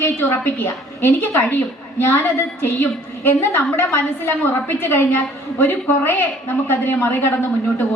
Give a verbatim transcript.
ഉറപ്പിക്കുക, എനിക്ക് കഴിയും, ഞാനത് ചെയ്യും എന്ന് നമ്മുടെ മനസ്സിൽ അങ്ങ് ഉറപ്പിച്ചു കഴിഞ്ഞാൽ ഒരു കുറെ നമുക്കതിനെ മറികടന്ന് മുന്നോട്ട് പോകും.